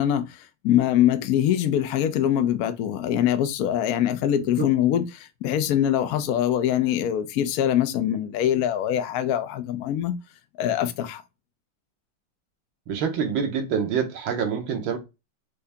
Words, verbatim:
أنا ما ما أتلهيش بالحاجات اللي هُم بيبعتوها، يعني أبُص يعني أخلّي التليفون موجود بحيث إن لو حصل يعني في رسالة مثلًا من العيلة أو أي حاجة أو حاجة مهمة آآ أفتحها. بشكل كبير جدًا ديّة حاجة ممكن تعمل